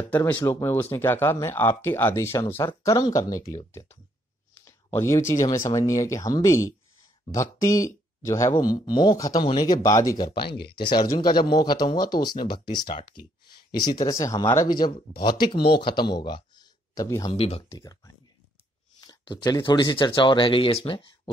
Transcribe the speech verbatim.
सत्तरवें श्लोक में उसने क्या कहा, मैं आपके आदेशानुसार कर्म करने के लिए उद्यत हूं। और ये चीज हमें समझनी है कि हम भी भक्ति जो है वो मोह खत्म होने के बाद ही कर पाएंगे। जैसे अर्जुन का जब मोह खत्म हुआ तो उसने भक्ति स्टार्ट की, इसी तरह से हमारा भी जब भौतिक मोह खत्म होगा तभी हम भी भक्ति कर पाएंगे। तो चलिए थोड़ी सी चर्चा और रह गई है इसमें।